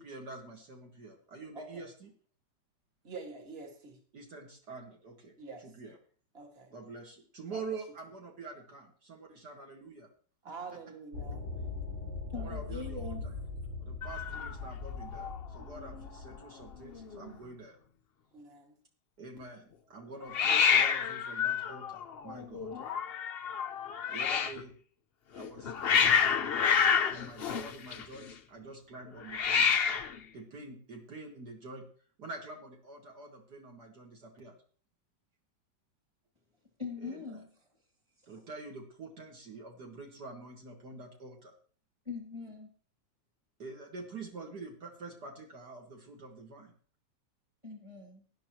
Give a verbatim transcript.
p m That's my seven p m Are you in the okay. E S T? Yeah, yeah, E S T. Eastern Standard. Okay. Yes. two p m Okay. God bless you. Tomorrow I'm gonna be at the camp. Somebody shout hallelujah. Hallelujah. Tomorrow I'll be on the altar. For the past three weeks now I've not been there. So God has settled some things, so I'm going there. Amen. Amen. I'm gonna pray for you from that altar. My God. Yesterday, I was in my joint. I just climbed on the joint. The pain, the pain in the joint. When I climbed on the altar, all the pain on my joint disappeared. Mm-hmm. Amen. To tell you the potency of the breakthrough anointing upon that altar. Mm-hmm. The priest must be the first partaker of the fruit of the vine. Mm-hmm.